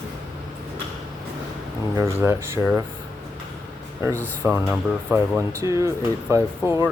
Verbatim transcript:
And there's that sheriff. There's his phone number, five one two, eight five four